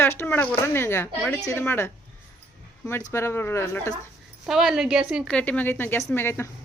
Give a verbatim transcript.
ಅಷ್ಟು ಮಾಡಕ್ಕೆ ಬರ್ರ ನಿಂಗೆ ಮಡಿಚಿ ಇದು ಮಾಡು ಮಡಿಚಿ ಬರೋಬ್ರ ಲಟಸ್ ತವ ಅಲ್ಲಿ ಗ್ಯಾಸಿಗೆ ಕಟ್ಟಿ ಮ್ಯಾಗೈತೆ ನಾ ಗ್ಯಾಸ್ ಮ್ಯಾಗೈತೆ ನಾ